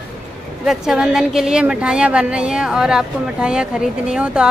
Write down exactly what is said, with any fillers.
रक्षाबंधन के लिए मिठाइयाँ बन रही हैं और आपको मिठाइयाँ खरीदनी हो तो